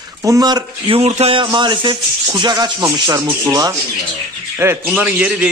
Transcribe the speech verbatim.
Bunlar yumurtaya maalesef kucak açmamışlar mutluluğa. Evet, bunların yeri değil.